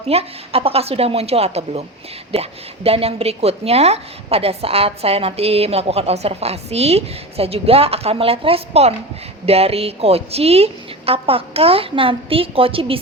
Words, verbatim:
apakah sudah muncul atau belum. Dan yang berikutnya, pada saat saya nanti melakukan observasi, saya juga akan melihat respon dari koci, apakah nanti koci bisa